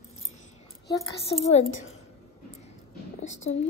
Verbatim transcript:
Ia ca să văd. Asta nu.